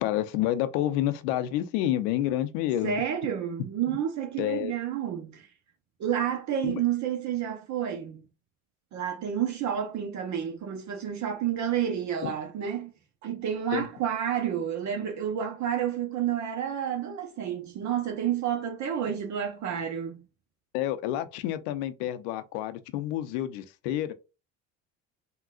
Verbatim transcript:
Parece que vai dar para ouvir na cidade vizinha, bem grande mesmo. Sério? Nossa, que É, legal. Lá tem, não sei se você já foi, lá tem um shopping também, como se fosse um shopping galeria lá, né? E tem um é, aquário. Eu lembro, eu- o aquário eu fui quando eu era adolescente. Nossa, eu tenho foto até hoje do aquário. é, lá tinha também perto do aquário, tinha um museu de cera.